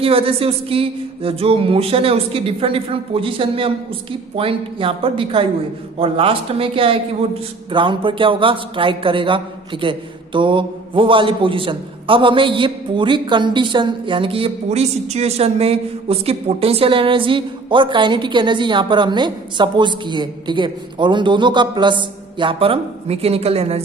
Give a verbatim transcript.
की वजह से उसकी जो मोशन है उसकी डिफरेंट डिफरेंट पोजीशन में हम उसकी पॉइंट यहाँ पर दिखाई हुए, और लास्ट में क्या है कि वो ग्राउंड पर क्या होगा, स्ट्राइक करेगा। ठीक है, तो वो वाली पोजीशन। अब हमें ये पूरी कंडीशन यानी कि ये पूरी सिचुएशन में उसकी पोटेंशियल एनर्जी और काइनेटिक एनर्जी यहाँ पर हमने सपोज की है। ठीक है, और उन दोनों का प्लस यहाँ पर हम मैकेनिकल एनर्जी